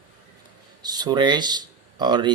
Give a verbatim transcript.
Suresh or